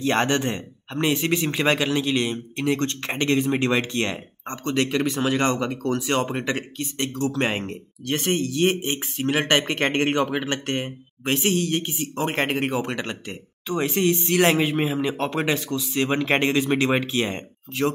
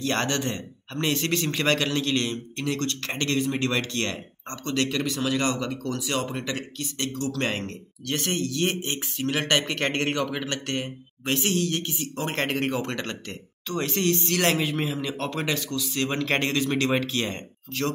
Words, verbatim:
ये आदत है। हमने इसे भी सिंप्लीफाई करने के लिए इन्हें कुछ कैटेगरीज में डिवाइड किया है। आपको देखकर भी समझ रहा होगा कि कौन से ऑपरेटर किस एक ग्रुप में आएंगे। जैसे ये एक सिमिलर टाइप के कैटेगरी के ऑपरेटर लगते हैं, वैसे ही ये किसी और कैटेगरी के ऑपरेटर लगते हैं। तो ऐसे ही सी लैंग्वेज में हमने ऑपरेटर्स को सेवन कैटेगरीज में डिवाइड किया है, जो